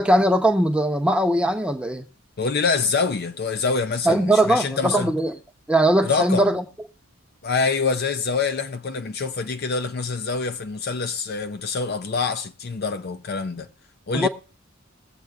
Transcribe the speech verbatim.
يعني رقم مد- مئوي يعني ولا ايه؟ تقول لي لا، الزاويه، تقول زاويه مثلا، تسعين مش درجة ماشي انت رقم مثلا. بال- يعني اقول لك تسعين رقم. درجة. ايوه زي الزوايا اللي احنا كنا بنشوفها دي كده، يقول لك مثلا زاويه في المثلث آه، متساوي الاضلاع ستين درجه والكلام ده. قول لي